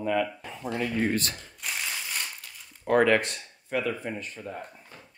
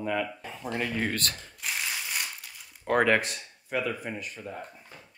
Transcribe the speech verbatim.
that we're going to use Ardex feather finish for that.